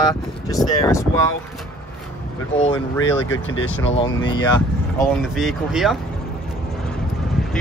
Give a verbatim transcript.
just there as well, but all in really good condition along the uh, along the vehicle here.